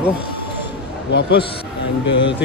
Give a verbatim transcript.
वापस एंड